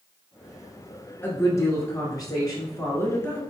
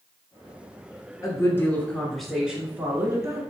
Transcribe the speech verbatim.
A good deal of conversation followed about